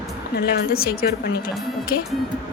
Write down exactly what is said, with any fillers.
நல்லா வந்து செக்யூர் பண்ணிக்கலாம். ஓகே.